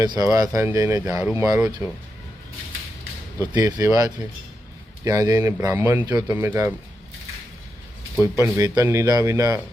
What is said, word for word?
સવાર સાંજ જઈને ઝાડુ મારો છો તો તે સેવા છે. ત્યાં જઈને બ્રાહ્મણ છો તમે, ત્યાં કોઈ પણ વેતન લીધા વિના